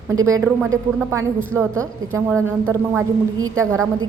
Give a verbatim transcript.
म्हणजे बेडरूममध्ये पूर्ण पाणी घुसलं होतं. त्याच्यामुळे नंतर मग माझी मुलगी त्या घरामध्ये